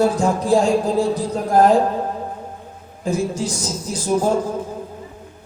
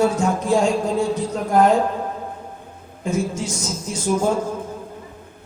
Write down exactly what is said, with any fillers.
झाकी आहे गणेशजीचं काय रिद्धी सिद्धी सोबत